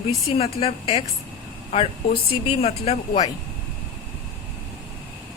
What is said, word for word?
B C मतलब x और ओ C B मतलब वाई।